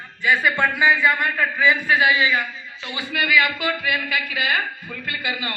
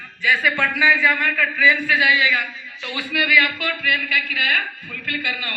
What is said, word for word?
जैसे पटना एग्जाम है तो ट्रेन से जाइएगा तो उसमें भी आपको ट्रेन का किराया फुलफिल करना होगा।